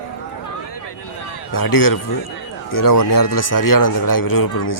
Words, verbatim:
அடிகருப்பு இதெல்லாம் ஒரு நேரத்தில் சரியான அந்த கடை விறுவிறுப்பு இருந்துச்சு.